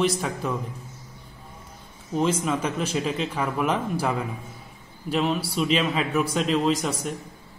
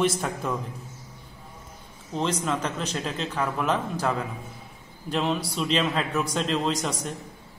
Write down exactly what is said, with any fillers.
OH থাকতে হবে। OH না থাকলে সেটাকে ক্ষার বলা যাবে না। যেমন সোডিয়াম হাইড্রোক্সাইডে ওএইচ আছে,